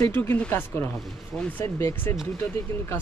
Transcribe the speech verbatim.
সাইডও কিন্তু কাজ করা হবে, ফ্রন্ট সাইড ব্যাক সাইড দুটোতেই কিন্তু কাজ